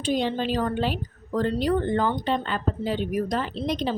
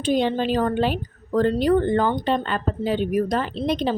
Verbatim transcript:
to earn money online ஒரு new long term app பற்றின review தான் இன்றைக்கி நம்ம